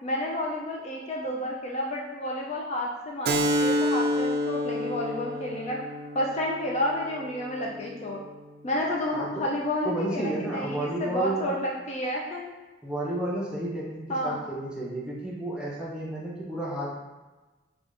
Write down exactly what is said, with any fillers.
मैंने वॉलीबॉल एक या दो बार खेला, बट वॉलीबॉल हाथ से मारने के लिए तो हाथ पैर चोट लगी वॉलीबॉल खेलने का। फर्स्ट टाइम खेला और मेरी उंगलियों में लग गई चोट। मैंने तो दो हाँ तो खाली बॉल तो ही वही खेला सही है कि ना नहीं, इससे बहुत वॉलीबॉल। चोट लगती है। वॉलीबॉल ना सही टेक्निक के साथ हाँ। खेलनी चाहिए, क्योंकि वो ऐसा गेम है ना कि पूरा हाथ